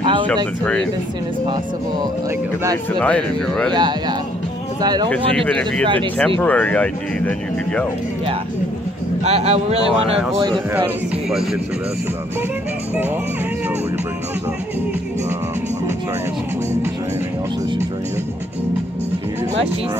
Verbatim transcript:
I would like to leave as soon as possible. Like you could leave tonight if you're ready. Yeah, yeah. Because I don't want to do the Friday sleepover. Because even if you get the temporary I D, then you could go. Yeah. I, I really oh, want to avoid the Friday sleepover. Five hits of acid on them. Cool. So we can bring those up. Um, I'm going to try and get some leaves. Is there anything else I should try and get? Can you get some